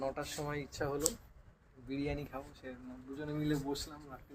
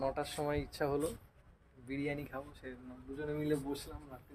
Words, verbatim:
নটার সময় ইচ্ছা হলো বিরিয়ানি খাবো, সে দুজনে মিলে বসলাম।